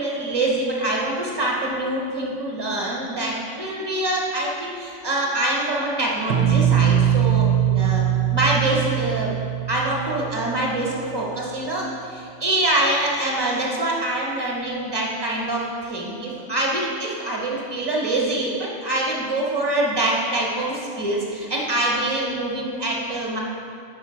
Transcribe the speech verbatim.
feel lazy, but I want to start a new thing to learn. That will be a, I think uh, I'm from a technology side, so uh, my basic uh, I want to uh, my basic focus in a AI and M L. That's why I'm learning that kind of thing. If I will if I will feel a lazy, but I will go for a, that type of skills, and I will moving at uh, my